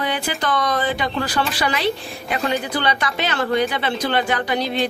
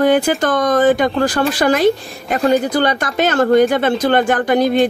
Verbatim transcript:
হয়েছে তো এটা কোনো সমস্যা নাই। এখন এই যে চুলার তাপে আমার হয়ে যাবে, আমি চুলার জালটা নিভিয়ে